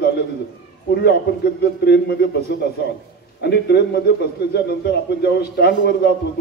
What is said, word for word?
पूर्वी आपण कधी ट्रेन मध्ये बसत असाल आणि ट्रेन मध्ये बसल्याच्या नंतर आपण जेव्हा स्टँड वर जात होतो